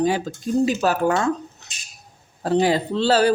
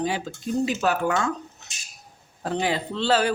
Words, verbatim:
இப்போ கிண்டி பார்க்கலாம் பாருங்க, ஃபுல்லாகவே